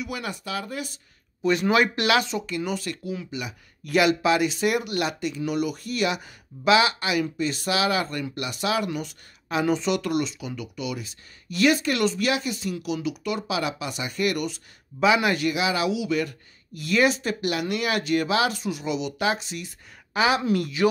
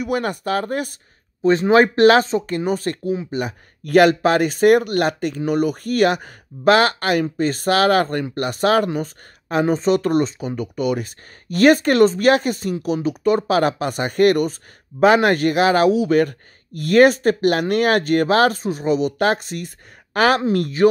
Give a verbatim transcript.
Muy buenas tardes. Pues no hay plazo que no se cumpla y al parecer la tecnología va a empezar a reemplazarnos a nosotros los conductores. Y es que los viajes sin conductor para pasajeros van a llegar a Uber y este planea llevar sus robotaxis a millones